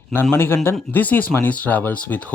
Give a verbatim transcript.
நான் Manikandan. This is Mani's travels with